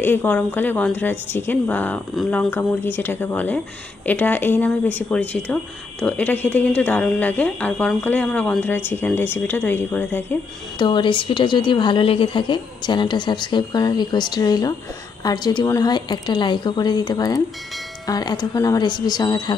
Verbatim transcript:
এই গরমকালে গন্ধরাজ চিকেন বা লঙ্কা মুরগি যেটাকে বলে, এটা এই নামে বেশি পরিচিত। তো এটা খেতে কিন্তু দারুণ লাগে, আর গরমকালে আমরা গন্ধরাজ চিকেন রেসিপিটা তৈরি করে থাকি। তো রেসিপিটা যদি ভালো লেগে থাকে চ্যানেলটা সাবস্ক্রাইব করার রিকোয়েস্ট রইল, আর যদি মনে হয় একটা লাইকও করে দিতে পারেন। আর এতক্ষণ আমার রেসিপির সঙ্গে থাক